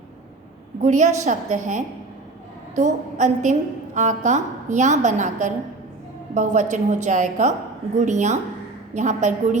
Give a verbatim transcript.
गुड़िया शब्द है तो अंतिम आ का या बनाकर बहुवचन हो जाएगा गुड़ियाँ। यहाँ पर गुड़िया